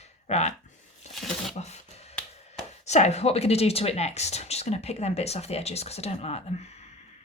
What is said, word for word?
Right, take the glove off. So what we're going to do to it next, I'm just going to pick them bits off the edges because I don't like them.